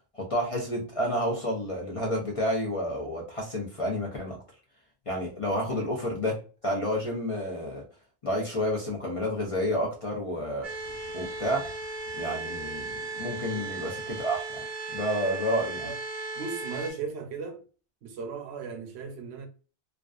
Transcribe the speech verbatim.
حطها حسبة انا هوصل للهدف بتاعي و- واتحسن في اي مكان اكتر. يعني لو هاخد الاوفر ده بتاع اللي هو جيم آه، ضعيف شوية بس مكملات غذائية اكتر و... وبتاع، يعني ممكن يبقى سكتي احلى يعني. ده ده رأيي يعني. بص، ما انا شايفها كده بصراحة، يعني شايف ان انا